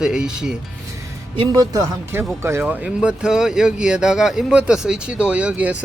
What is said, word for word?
에이씨 인버터 함께 해볼까요? 인버터 여기에다가 인버터 스위치도 여기에